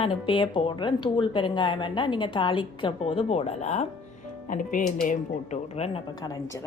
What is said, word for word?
நான் இப்பயே போடுறேன். தூள் பெருங்காயம் வேண்டாம், நீங்கள் தாளிக்கிற போது போடலாம். நான் இப்பயே இதையும் போட்டு விட்றேன். அப்போ கரைஞ்சிடும்.